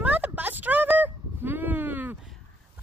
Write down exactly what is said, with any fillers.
Am I the bus driver? Hmm.